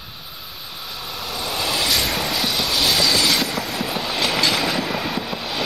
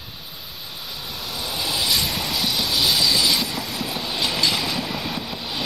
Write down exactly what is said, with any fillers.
(no speech)